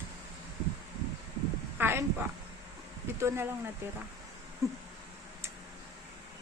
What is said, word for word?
Kain pa. Ito na lang natira.